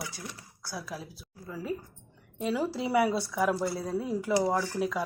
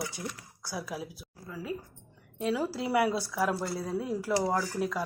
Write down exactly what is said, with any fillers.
పచ్చివి ఒకసారి కలిపి చూడండి. నేను త్రీ మ్యాంగోస్ కారం పోయలేదండి, ఇంట్లో వాడుకునే కారం